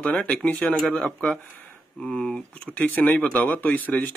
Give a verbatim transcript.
होता है ना टेक्नीशियन, अगर आपका उसको ठीक से नहीं पता होगा तो इस रजिस्टर